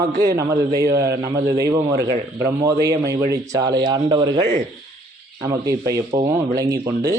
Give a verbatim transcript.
நமக்கு நமது தெய்வ நமது தெய்வம் அவர்கள் பிரம்மோதய மெய்வழி சாலை ஆண்டவர்கள் நமக்கு இப்போ எப்பவும் விளங்கி கொண்டு